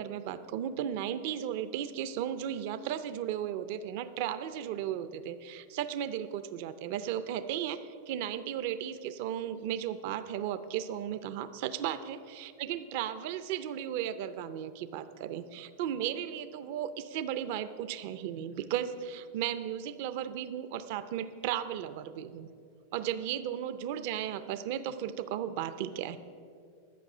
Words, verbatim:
अगर मैं बात कहूँ तो नाइन्टीज़ और एटीज़ के सॉन्ग जो यात्रा से जुड़े हुए होते थे ना, ट्रैवल से जुड़े हुए होते थे, सच में दिल को छू जाते हैं। वैसे वो कहते ही हैं कि नाइन्टी और एटीज़ के सॉन्ग में जो बात है वो अब के सॉन्ग में कहाँ, सच बात है। लेकिन ट्रैवल से जुड़ी हुई अगर गाने की बात करें तो मेरे लिए तो वो इससे बड़ी वाइब कुछ है ही नहीं, बिकॉज़ मैं म्यूज़िक लवर भी हूँ और साथ में ट्रैवल लवर भी हूँ, और जब ये दोनों जुड़ जाएँ आपस में तो फिर तो कहो बात ही क्या है।